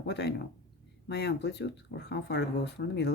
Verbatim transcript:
what I know. My amplitude, or how far it goes from the middle,